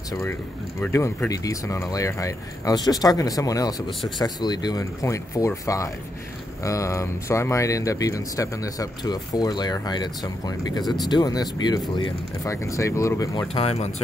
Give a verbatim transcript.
So we're, we're doing pretty decent on a layer height. I was just talking to someone else that was successfully doing zero point four five. Um, so I might end up even stepping this up to a four layer height at some point, because it's doing this beautifully, and if I can save a little bit more time on certain